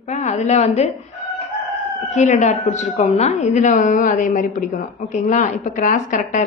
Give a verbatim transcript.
இப்போ அதில் வந்து கீழே டாட் பிடிச்சிருக்கோம்னா இதில் அதே மாதிரி பிடிக்கணும். ஓகேங்களா? இப்போ கிராஸ் கரெக்டாக